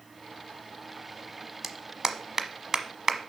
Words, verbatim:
(no speech)